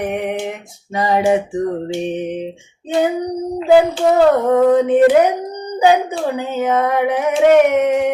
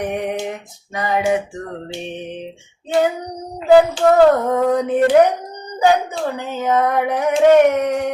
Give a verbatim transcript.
நடத்துவே எந்தன் போ நிறந்தன் துணையாளரே